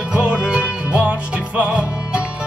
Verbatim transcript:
quarter, watched it fall.